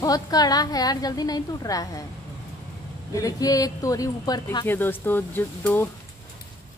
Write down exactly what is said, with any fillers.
बहुत कड़ा है यार, जल्दी नहीं टूट रहा है। ये देखिए एक तोरी ऊपर। देखिए दोस्तों, जो दो